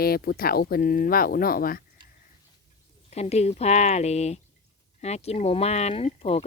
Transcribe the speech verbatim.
ผู้เฒ่าเพิ่นเว้าเนาะว่าคันถือผ้าเลยหากินหมูมานพอ